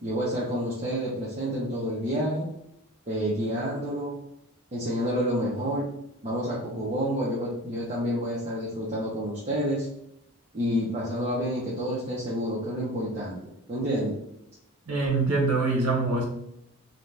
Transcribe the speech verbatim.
Yo voy a estar con ustedes presente en todo el viaje, eh, guiándolo, enseñándole lo mejor. Vamos a Cocobongo, yo, yo también voy a estar disfrutando con ustedes y pasándola bien y que todos estén seguros, que es lo importante. ¿No entiendes? Entiendo y somos